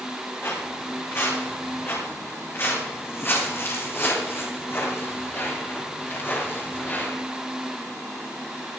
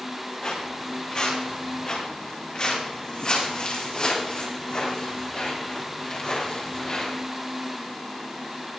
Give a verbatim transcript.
(no speech)